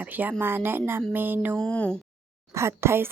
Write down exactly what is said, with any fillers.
พี่ยามาแนะนำเมนูผัดไทย